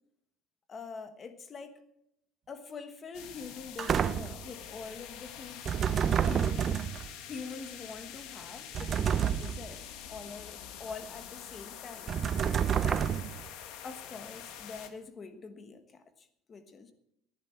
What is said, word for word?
Uh, it's like a fulfilled human desire with all of the things that humans want to have but they cannot possess all, of, all at the same time. But of course, there is going to be a catch, which is